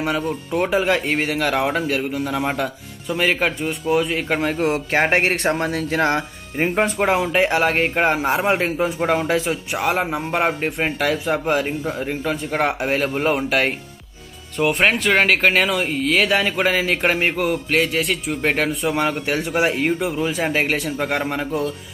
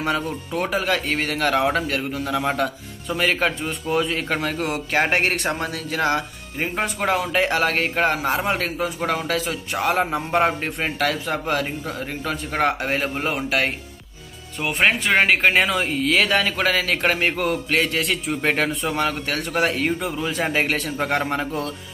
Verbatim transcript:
మనకు టోటల్ గా ఈ విధంగా రావడం జరుగుతుందన్నమాట. సో మీరు ఇక్కడ చూసుకోవచ్చు, ఇక్కడ మీకు కేటగిరీకి సంబంధించిన రింగ్ టోన్స్ కూడా ఉంటాయి, అలాగే ఇక్కడ నార్మల్ రింగ్ టోన్స్ కూడా ఉంటాయి. సో చాలా number of different types of ring ring tones ఇక్కడ అవైలబుల్ లో ఉంటాయి. సో ఫ్రెండ్స్ చూడండి, ఇక్కడ నేను ఏ దానికి కూడా నేను ఇక్కడ మీకు ప్లే చేసి చూపెట్టాను. సో మనకు తెలుసు కదా యూట్యూబ్ రూల్స్ అండ్ రెగ్యులేషన్ ప్రకారం మనకు